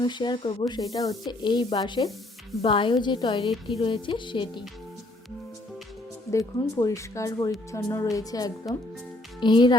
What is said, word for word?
Share করব সেটা হচ্ছে এই বাসে বায়ো যে টয়লেটটি রয়েছে সেটি। দেখুন পরিষ্কার পরিচ্ছন্ন রয়েছে একদম। এই